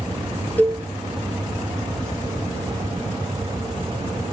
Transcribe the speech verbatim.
(no speech)